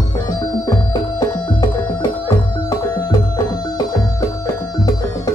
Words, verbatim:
(no speech)